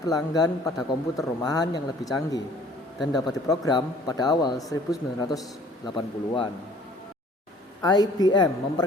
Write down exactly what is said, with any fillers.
pelanggan pada komputer rumahan yang lebih canggih dan dapat diprogram pada awal seribu sembilan ratus delapan puluhan. I B M memperkenalkan